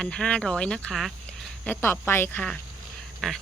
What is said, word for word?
พันห้าร้อยนะคะและต่อไปค่ะอ่ะ